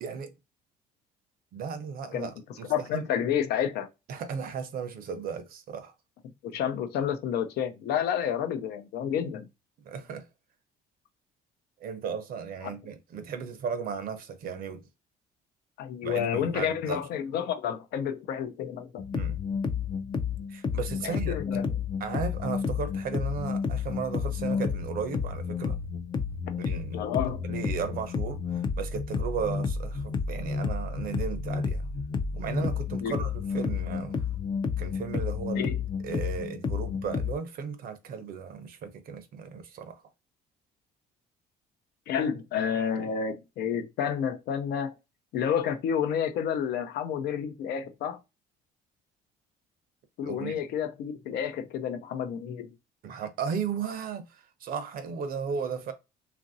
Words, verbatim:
يعني لا لا كانت لا التذكرة ب خمسة مستحيل. جنيه ساعتها. انا حاسس ان انا مش مصدقك الصراحه. وشام وشاملة سندوتشات. لا لا لا يا راجل، ده زمان جدا. انت اصلا يعني انت بتحب تتفرج مع نفسك يعني، بعيد ايوه، عن وانت جاي من حد. نفس النظام ولا بتحب تروح للسينما مثلا؟ بس بحس تصدق انت ان عارف، انا افتكرت حاجه ان انا اخر مره دخلت السينما كانت من قريب على فكره، من اه لي اربع شهور. بس كانت تجربه ص- يعني انا ندمت عليها، ومع ان انا كنت مكرر الفيلم يعني. كان فيلم اللي هو ال- ايه آه، الهروب بقى، اللي هو الفيلم بتاع الكلب ده، مش فاكر كان اسمه ايه الصراحه. كلب؟ آه استنى استنى، اللي هو كان فيه اغنيه كده لمحمد منير دي في الاخر، صح؟ في اغنيه كده بتيجي في الاخر كده لمحمد منير. محمد، ايوه صح، هو ده هو ده.